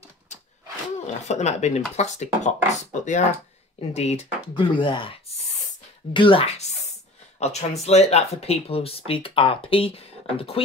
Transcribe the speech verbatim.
Oh, I thought they might have been in plastic pots, but they are indeed glass. Glass. I'll translate that for people who speak R P, and the Queen